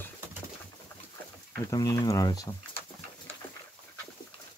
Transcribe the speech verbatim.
Это мне не нравится.